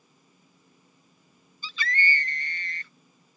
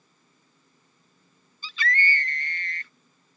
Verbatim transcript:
(no speech)